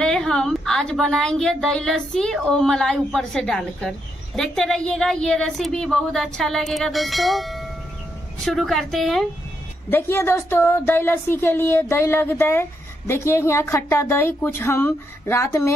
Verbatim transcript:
हम आज बनाएंगे दही लस्सी और मलाई ऊपर से डालकर। देखते रहिएगा, ये रेसिपी बहुत अच्छा लगेगा दोस्तों। शुरू करते हैं। देखिए दोस्तों, दही लस्सी के लिए दही लग गए। देखिए यहाँ खट्टा दही कुछ हम रात में